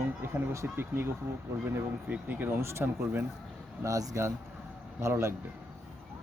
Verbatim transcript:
এখানে বসে পিকনিক উপভোগ করবেন এবং পিকনিকের অনুষ্ঠান করবেন, নাচ গান ভালো লাগবে।